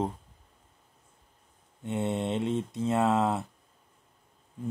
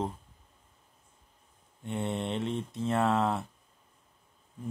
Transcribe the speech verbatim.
É, ele tinha